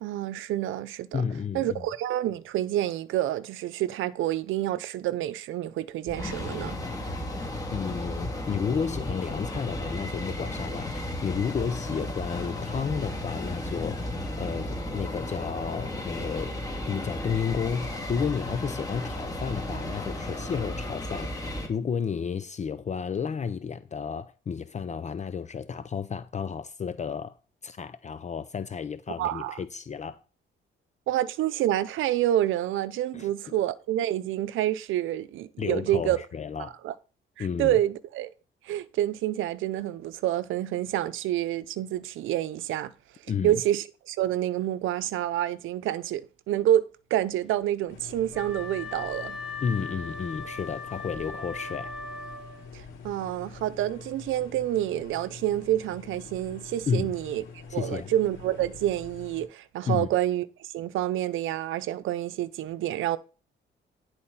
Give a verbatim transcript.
啊，是的，是的。嗯那如果嗯嗯。要让你推荐一个，就是去泰国一定要吃的美食，你会推荐什么呢？嗯，你如果喜欢凉菜的话，那就那个沙拉；你如果喜欢汤的话，那就呃那个叫那个那叫冬阴功。如果你要是喜欢炒饭的话，那就是蟹肉炒饭；如果你喜欢辣一点的米饭的话，那就是打抛饭，刚好四个菜，然后三菜一汤给你配齐了。哇，听起来太诱人了，真不错。现在已经开始有流口这个想水了。法了。嗯。对对，真听起来真的很不错，很很想去亲自体验一下。尤嗯。其是你说的那个木瓜沙拉，已经感觉能够感觉到那种清香的味道了。嗯嗯嗯，是的，它会流口水。嗯，好的，今天跟你聊天非常开心，谢谢嗯，你给我了谢谢。这么多的建议，然后嗯。关于旅行方面的呀，而且关于一些景点，让